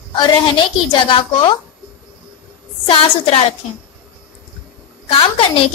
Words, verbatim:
और रहने की जगह को साफ सुथरा रखें। काम करने